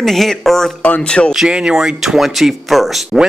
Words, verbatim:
hit Earth until January twenty-first. When